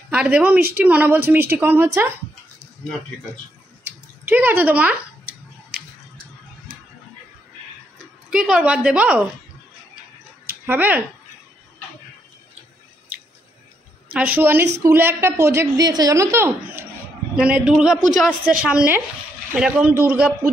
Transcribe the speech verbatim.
আর দেবো মিষ্টি? মনে বলছে মিষ্টি কম হচ্ছে। না ঠিক আছে, ঠিক আছে। তো মা কি করবো, আর দেবো? হবে। আর সুয়ানি স্কুলে একটা প্রজেক্ট দিয়েছে জানো তো, মানে দুর্গা পুজো আসছে সামনে, এরকম দুর্গা পুজো